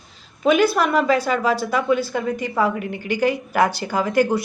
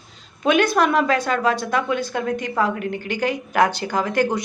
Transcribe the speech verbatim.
Police વાનમાં બેસાડવા જતા police કર્મીથી પાઘડી નીકળી ગઈ. રાજ શેખાવતે